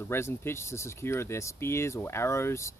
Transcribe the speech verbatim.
the resin pitch to secure their spears or arrows